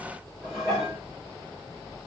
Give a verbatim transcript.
(no speech)